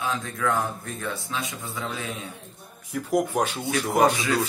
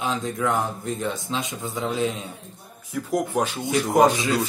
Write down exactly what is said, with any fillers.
Underground, Vegas, наши поздравления. Хип-хоп, ваши уши, ваши души.